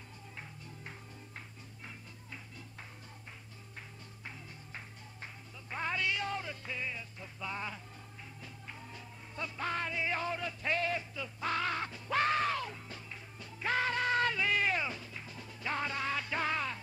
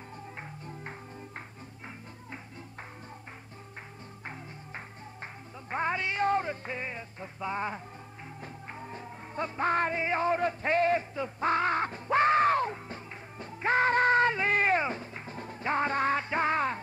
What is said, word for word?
Somebody ought to testify. Somebody ought to testify. Whoa! God, I live. God, I die.